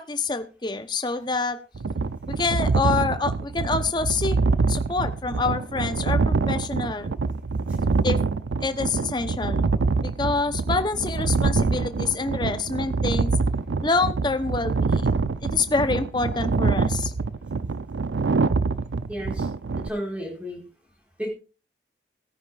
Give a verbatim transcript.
this self-care so that we can or uh, we can also seek support from our friends or professional if it is essential, because balancing responsibilities and rest maintains long-term well-being. It is very important for us. Yes, I totally agree.